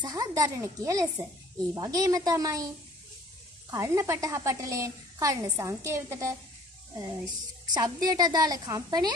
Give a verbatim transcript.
සහ දරණකීය ලෙස. ඒ වගේම තමයි කර්ණපට හා පටලයෙන් කර්ණ සංකේතයට ශබ්දයට අදාළ කම්පනය